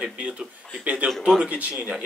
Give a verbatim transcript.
repito, e perdeu tudo que tinha.